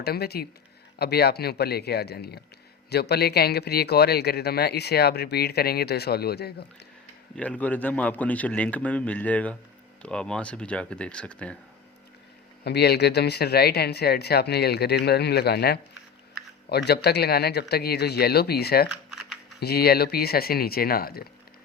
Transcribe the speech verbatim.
Bottom पे थी, अभी आपने ऊपर लेके आ जानी है। जब ऊपर लेके आएंगे फिर एक और एल्गोरिदम है, इसे आप रिपीट करेंगे तो ये सॉल्व हो जाएगा। ये एल्गोरिदम आपको नीचे लिंक में भी मिल जाएगा, तो आप वहाँ से भी जाके देख सकते हैं। अभी एल्गोरिदम इसे राइट हैंड साइड से आपने ये एल्गोरिदम लगाना है, और जब तक लगाना है जब तक ये जो येलो पीस है, ये येलो पीस ऐसे नीचे ना आ जाए।